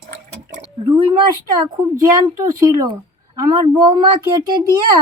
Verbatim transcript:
রুই মাছটা খুব জ্যান্ত ছিল, আমার বৌমা কেটে দিয়ে